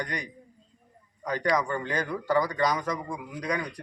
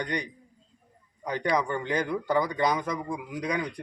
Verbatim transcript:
అది అయితే అవ్వడం లేదు. తర్వాత గ్రామ సభకు ముందుగానే వచ్చి